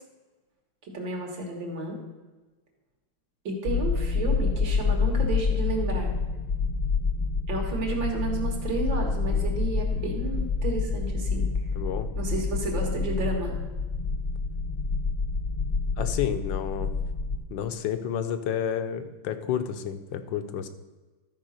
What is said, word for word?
que também é uma série alemã. E tem um filme que chama Nunca Deixe de Lembrar. É um filme de mais ou menos umas três horas, mas ele é bem interessante, assim. É bom. Não sei se você gosta de drama. Assim, não, não sempre, mas até, até curto, assim. Até curto, mas